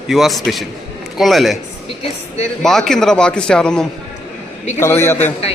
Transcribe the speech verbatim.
You are special. കൊള്ളല്ലേ? ബാക്കി എന്താ ബാക്കി സ്റ്റാർ ഒന്നും കളർ ചെയ്യാത്ത?